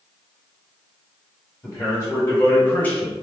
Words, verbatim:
The parents were devoted Christians.